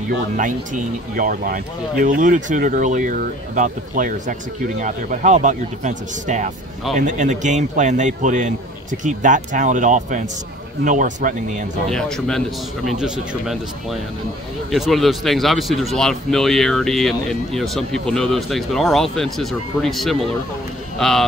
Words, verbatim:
your nineteen-yard line. You alluded to it earlier about the players executing out there, but how about your defensive staff oh. and, the, and the game plan they put in to keep that talented offense nowhere threatening the end zone? Yeah, tremendous. I mean, just a tremendous plan. And it's one of those things, obviously there's a lot of familiarity and, and you know, some people know those things, but our offenses are pretty similar. Uh,